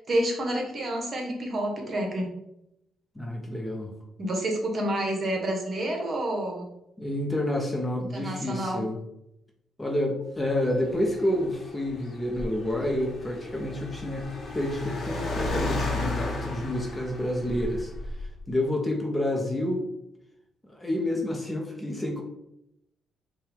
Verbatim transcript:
Desde quando era criança é hip hop e trap. Ah, que legal. Você escuta mais, é brasileiro ou Internacional, internacional? difícil. Olha, é, depois que eu fui viver no Uruguai, eu praticamente eu tinha perdido completamente o contato de músicas brasileiras. Daí eu voltei pro Brasil, aí mesmo assim eu fiquei sem